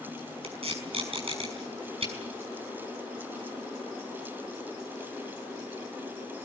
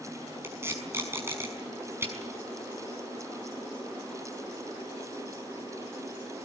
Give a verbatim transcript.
(no speech)